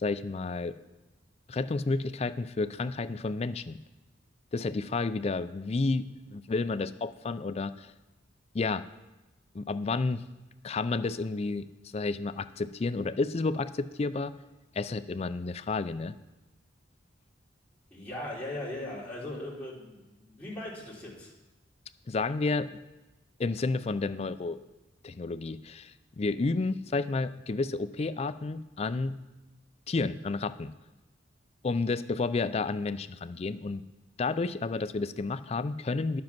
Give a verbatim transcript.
sage ich mal, Rettungsmöglichkeiten für Krankheiten von Menschen. Das ist halt die Frage wieder, wie will man das opfern oder ja, ab wann kann man das irgendwie, sage ich mal, akzeptieren oder ist es überhaupt akzeptierbar? Es ist halt immer eine Frage, ne? Ja, ja, ja, ja, ja. Also, äh, wie meinst du das jetzt? Sagen wir im Sinne von der Neurotechnologie. Wir üben, sag ich mal, gewisse O P-Arten an Tieren, an Ratten, um das, bevor wir da an Menschen rangehen. Und dadurch aber, dass wir das gemacht haben, können wir